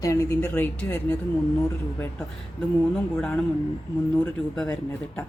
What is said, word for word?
ഇതിൻ്റെ റേറ്റ് വരുന്നത് മുന്നൂറ് രൂപ കേട്ടോ. ഇത് മൂന്നും കൂടാണ് മുന്നൂറ് രൂപ വരുന്നത് കേട്ടോ.